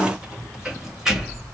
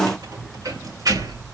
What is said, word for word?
(no speech)